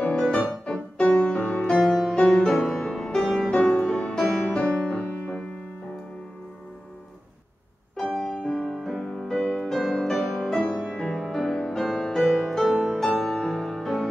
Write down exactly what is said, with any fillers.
(no speech)